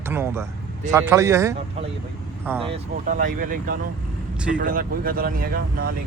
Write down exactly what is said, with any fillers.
ਨੌ ਦਾ ਸੱਠ ਵਾਲੀ ਇਹ ਸੱਠ ਵਾਲੀ ਹੈ ਬਾਈ। ਹਾਂ ਤੇ ਸਪੋਰਟਾਂ ਲਾਈਵ ਹੈ ਲਿੰਕਾਂ ਨੂੰ, ਠੀਕ ਹੈ, ਦਾ ਕੋਈ ਖਤਰਾ ਨਹੀਂ ਹੈਗਾ ਨਾ ਲਿੰਕ